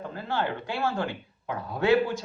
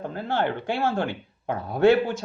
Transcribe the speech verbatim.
તમને ના આવડ્યું, કંઈ વાંધો નહીં, પણ હવે પૂછે